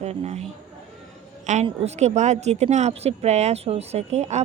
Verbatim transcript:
करना है। एंड उसके बाद जितना आपसे प्रयास हो सके आप